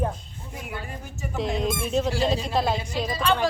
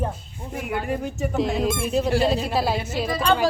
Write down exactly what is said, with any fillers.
ਤੇ ਵੀਡੀਓ ਵਧੀਆ ਲੱਗੀ ਤਾਂ ਲਾਈਕ ਸ਼ੇਅਰ ਤੇ ਕਮੈਂਟ